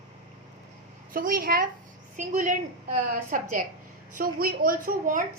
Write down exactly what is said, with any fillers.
So we have singular uh, subject. So we also want